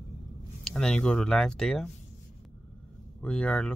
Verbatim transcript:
And then you go to live data. We are looking